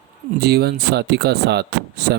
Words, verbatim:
जीवन साथी का साथ।